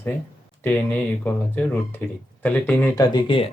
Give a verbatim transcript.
Ten এ equal হচ্ছে root three. তাহলে ten এটা দিকে